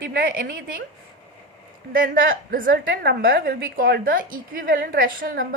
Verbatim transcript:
multiply anything, then the resultant number will be called the equivalent rational number